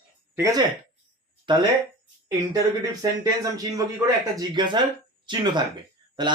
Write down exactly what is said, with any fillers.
ঠিক আছে, তাহলে ইন্টারোগেটিভ সেন্টেন্স আমি চিনবো কি করে, একটা জিজ্ঞাসার চিহ্ন থাকবে।